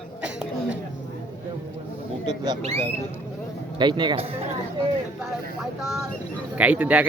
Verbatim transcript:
काहीच नाही का काही तर द्या.